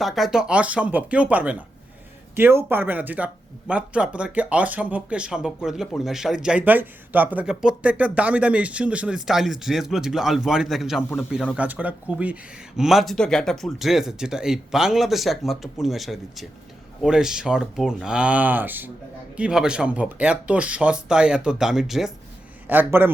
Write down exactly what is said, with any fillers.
টাকায় তো অসম্ভব, কেউ পারবে না, কেউ পারবে না, যেটা মাত্র আপনাদেরকে অসম্ভবকে সম্ভব করে দিল পূর্ণিমার শাড়ি জাহিদ ভাই। তো আপনাদেরকে প্রত্যেকটা দামি দামি এই সুন্দর সুন্দর স্টাইলিশ ড্রেসগুলো, যেগুলো আলভারিতে দেখেন সম্পূর্ণ পিটানো কাজ করা, খুবই মার্জিত গ্যাটাফুল ড্রেস, যেটা এই বাংলাদেশে একমাত্র পূর্ণিমার শাড়ি দিচ্ছে। ওরে সর্বনাশ, কিভাবে সম্ভব এত সস্তায় এত দামি ড্রেস? একবারে